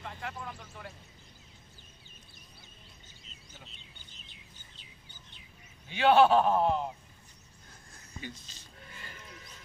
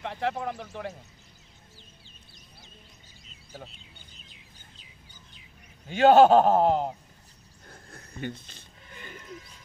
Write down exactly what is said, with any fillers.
चल पकड़ हम तोड़ेंगे। चलो यो